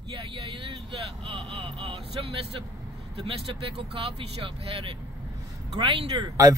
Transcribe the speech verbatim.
Yeah, yeah, there's the, uh, uh, uh, some messed up, the messed up Echo Coffee Shop had it. Grinder. I've